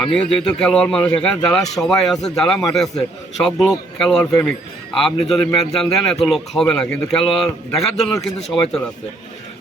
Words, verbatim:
আমিও যেহেতু খেলোয়াড় মানুষ, এখানে যারা সবাই আছে, যারা মাঠে আছে সবগুলো খেলোয়াড় প্রেমিক। আপনি যদি ম্যাচ জান দেন এত লোক হবে না, কিন্তু খেলোয়াড় দেখার জন্য কিন্তু সবাই চলে আসছে।